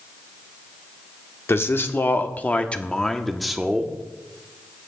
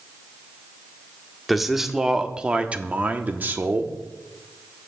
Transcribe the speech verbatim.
Does this law apply to mind and soul?